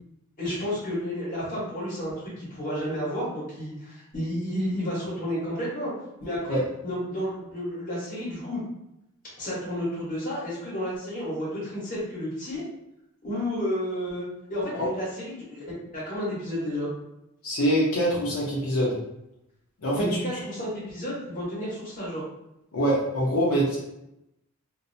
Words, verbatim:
Et je pense que les- la femme, pour lui, c'est un truc qu'il pourra jamais avoir, donc il, il, il- il va se retourner complètement. Mais après, Ouais. donc, dans le- le- la série, du coup, ça tourne autour de ça. Est-ce que dans la série, on voit d'autres incels que le petit? Ou euh, Et en fait, Oh, la série, tu- elle a combien d'épisodes déjà? c'est quatre ou cinq épisodes. Mais en fait, Mais tu, tu- quatre ou cinq épisodes, ils vont tenir sur ça, genre. Ouais, en gros, mais